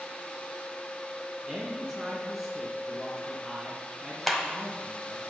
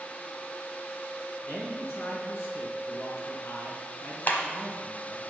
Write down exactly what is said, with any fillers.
Then he tried to escape the watchful eye by disguising himself